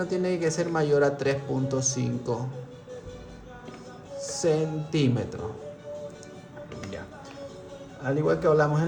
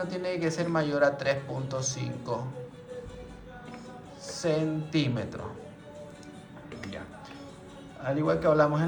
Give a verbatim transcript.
tiene que ser mayor a tres punto cinco centímetros. Ya. Al igual que hablamos en